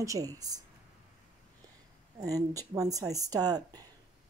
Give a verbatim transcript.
energies. And once I start